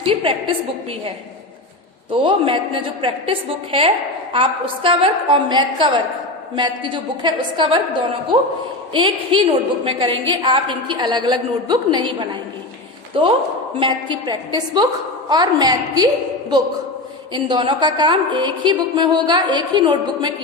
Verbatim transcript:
की practice book भी है। तो मैथ में जो प्रैक्टिस बुक है आप उसका वर्क और मैथ का वर्क, मैथ की जो बुक है उसका वर्क दोनों को एक ही नोटबुक में करेंगे, आप इनकी अलग अलग नोटबुक नहीं बनाएंगे। तो मैथ की प्रैक्टिस बुक और मैथ की बुक, इन दोनों का काम एक ही बुक में होगा, एक ही नोटबुक में